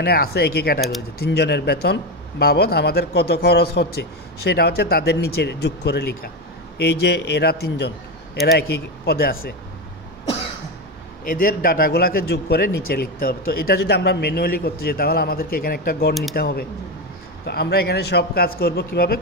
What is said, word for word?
এখানে আছে একই ক্যাটাগরিতে তিনজনের বেতন বাবদ আমাদের কত খরচ হচ্ছে সেটা হচ্ছে তাদের নিচে যোগ করে লেখা। এই যে এরা তিনজন এরা একই পদে আছে, এদের ডাটাগুলোকে যোগ করে নিচে লিখতে হবে। তো এটা যদি আমরা ম্যানুয়ালি করতে চাই তাহলে আমাদেরকে এখানে একটা গড় নিতে হবে। তো আমরা এখানে সব কাজ করব কিভাবে,